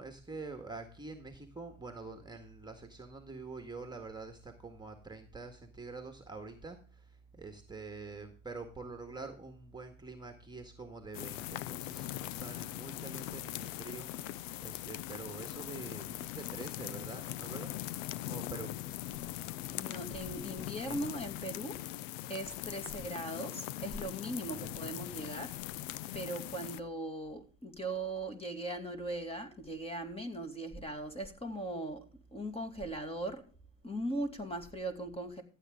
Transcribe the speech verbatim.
Es que aquí en México, bueno, en la sección donde vivo yo, la verdad está como a treinta centígrados ahorita. Este, pero por lo regular un buen clima aquí es como de veinte, entonces no está ni muy caliente ni muy frío. Este, pero eso de, de trece, ¿verdad? ¿No, verdad? ¿O Perú? No, en invierno en Perú es trece grados, es lo mínimo que podemos llegar. Pero cuando yo llegué a Noruega, llegué a menos diez grados. Es como un congelador, mucho más frío que un congelador